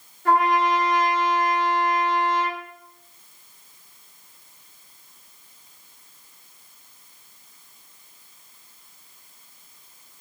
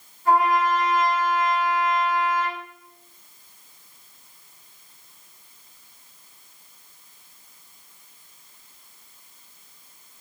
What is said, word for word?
(no speech)